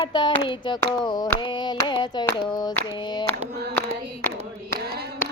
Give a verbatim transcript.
હિચકો હેલે ચડ્યો છે.